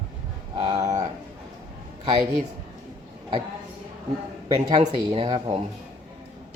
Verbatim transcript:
ใครที่เป็นช่างสีนะครับผม